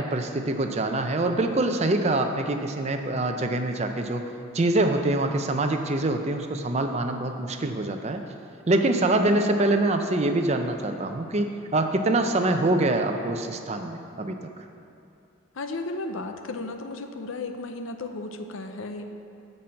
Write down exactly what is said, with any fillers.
परिस्थिति को जाना है और बिल्कुल सही कहा आपने कि किसी नए अ, जगह में जाके जो चीज़ें होती हैं, वहाँ की सामाजिक चीज़ें होती हैं, उसको सँभाल पाना बहुत मुश्किल हो जाता है। लेकिन सलाह देने से पहले मैं आपसे ये भी जानना चाहता हूँ कि अ, कितना समय हो गया है आपको उस स्थान में अभी तक? हाँ जी, अगर मैं बात करूँ ना तो मुझे पूरा एक महीना तो हो चुका है।